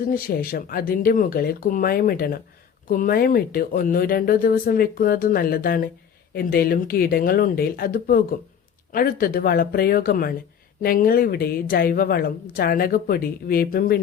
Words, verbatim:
അതിനുശേഷം അതിൻ്റെ മുകളിൽ കുമ്മായം ഇടണം. കുമ്മായം ഇട്ട് ഒന്നോ രണ്ടോ ദിവസം വെക്കുന്നത് നല്ലതാണ്. എന്തേലും കീടങ്ങൾ ഉണ്ടെങ്കിൽ അത് പോകും. അടുത്തത് വളപ്രയോഗമാണ്. ഞങ്ങളിവിടെ ജൈവവളം, ചാണകപ്പൊടി, വേപ്പിൻ